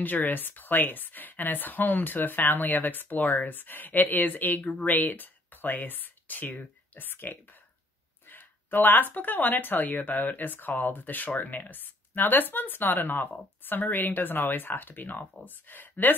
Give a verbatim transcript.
dangerous place and is home to a family of explorers. It is a great place to escape. The last book I want to tell you about is called The Short News. Now, this one's not a novel. Summer reading doesn't always have to be novels. This